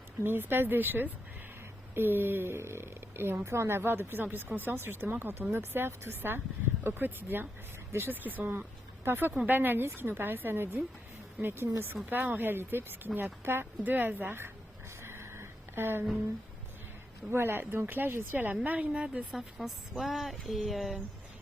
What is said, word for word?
Mais il se passe des choses et, et on peut en avoir de plus en plus conscience justement quand on observe tout ça au quotidien. Des choses qui sont parfois qu'on banalise, qui nous paraissent anodines, mais qui ne le sont pas en réalité puisqu'il n'y a pas de hasard. Euh, voilà, donc là je suis à la marina de Saint-François et... Euh,